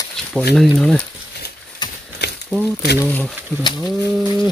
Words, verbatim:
bỏ nơi nó này. Ô, tao nó, tao nó.